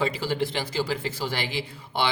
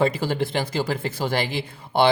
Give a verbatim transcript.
particular distance के ऊपर fix हो जाएगी और